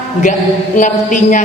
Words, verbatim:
nggak ngertinya